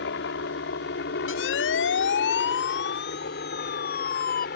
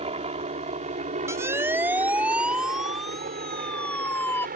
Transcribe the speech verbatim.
(no speech)